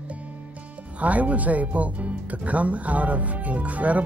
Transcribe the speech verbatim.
I was able to come out of incredible